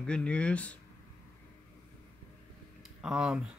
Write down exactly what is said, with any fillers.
Good news. Um,